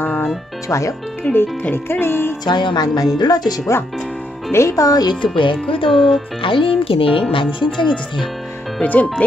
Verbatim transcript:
좋아요 클릭 클릭 클릭 좋아요 많이 많이 눌러주시고요. 네이버 유튜브에 구독 알림 기능 많이 신청해주세요. 요즘